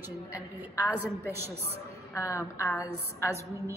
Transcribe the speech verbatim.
and be as ambitious um, as, as we need